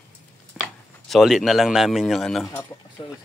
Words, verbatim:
Solid na lang namin yung ano.